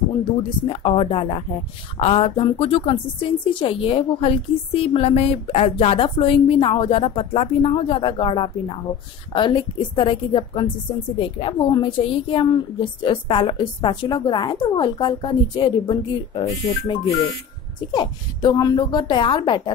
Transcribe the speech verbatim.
Spoon दूध इसमें और डाला है। आ, हमको जो कंसिस्टेंसी चाहिए वो हल्की सी, मतलब में ज़्यादा फ्लोइंग भी ना हो, ज़्यादा पतला भी ना हो, ज़्यादा गाढ़ा भी ना हो, लेकिन इस तरह की जब कंसिस्टेंसी देख रहे हैं वो हमें चाहिए कि हम जस्ट स्पैचुला गिराएं तो वो हल्का हल्का नीचे रिबन की शेप में गिरे। ठीक है, तो हम लोग का तैयार बैटर